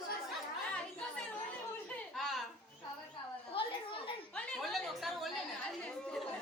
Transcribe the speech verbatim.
ఒకసారి